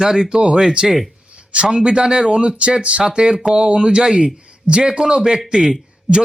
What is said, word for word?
নির্ধারিত হয়েছে। সংবিধানের অনুচ্ছেদ সাতের ক অনুযায়ী যে কোনো ব্যক্তি